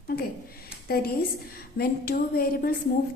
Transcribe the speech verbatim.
Okay, that is when two variables move